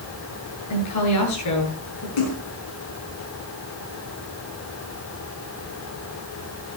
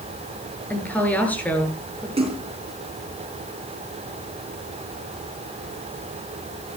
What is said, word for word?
And Cagliostro.